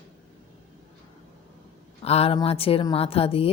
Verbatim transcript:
আর মাছের মাথা দিয়ে